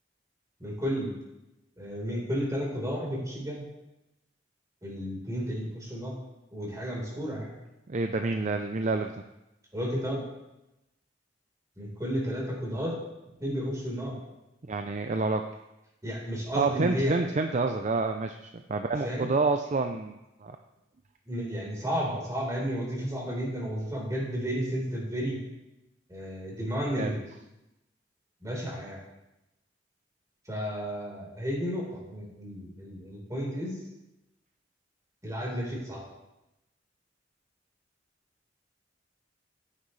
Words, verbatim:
من كل آه، من كل ثلاث ادوار بيخش الجنه، الاثنين التانيين بيخشوا النار، ودي حاجه مذكوره يعني. ايه ده؟ مين اللي مين اللي قالك ده؟ هو كتاب، من كل ثلاثه قضاة اتنين بيخشوا النار. يعني ايه العلاقة؟ يعني مش اه قصدي ان فهمت هي، فهمت فهمت قصدك. اه ماشي ماشي، ما بقى فاهم، القضاء اصلا. يعني صعبه صعبه يا ابني، وظيفه صعبه جدا، وظيفه بجد فيري سنسيتيف، فيري ديماندنج، جامد. بشعه يعني. فهي دي النقطه، البوينت از العدل شيء صعب.